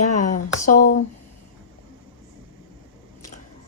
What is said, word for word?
Yeah, so